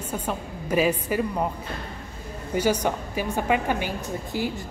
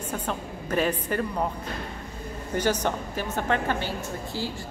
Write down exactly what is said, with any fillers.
Estação Bresser Moca. Veja só, temos apartamentos aqui de